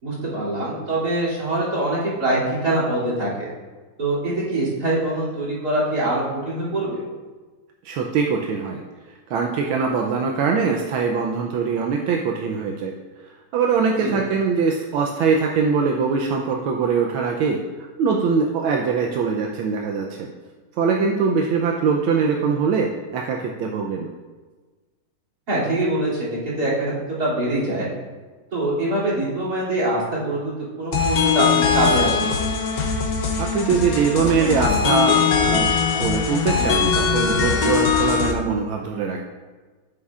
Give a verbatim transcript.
বুঝতে পারলাম। তবে শহরে তো অনেকে প্রায় ঠিকানা বদলে থাকে। তো এতে কি স্থায়ী বন্ধন তৈরি করা কি আরো কঠিন হয়ে পড়বে? সত্যিই কঠিন হয়। কারণ ঠিকানা বদলানোর কারণে স্থায়ী বন্ধন তৈরি অনেকটাই কঠিন হয়ে যায়। আবার অনেকে জি। থাকেন যে স অস্থায়ী থাকেন বলে গভীর সম্পর্ক গড়ে ওঠার আগেই নতুন ও এক জায়গায় চলে যাচ্ছেন দেখা যাচ্ছে। ফলে কিন্তু বেশিরভাগ লোকজন এরকম হলে একাকিত্বে ভোগেন। হ্যাঁ, ঠিকই বলেছেন। এক্ষেত্রে একাকিত্বটা বেড়েই যায়। তো এভাবে দীর্ঘমেয়াদী আস্থা গড়ে তুলতে কোন কৌশলটা আসলে কাজে আসে? আপনি যদি দীর্ঘমেয়াদী আস্থা আ গড়ে তুলতে চান, তখন ধৈর্য আর খোলামেলা মনোভাব ধরে রাখবেন।